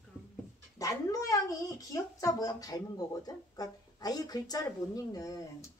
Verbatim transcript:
난 모양이 기역자 모양 닮은 거거든. 그러니까 아예 글자를 못 읽는